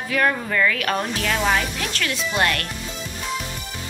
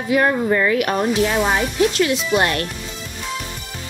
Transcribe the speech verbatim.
Your very own D I Y picture display.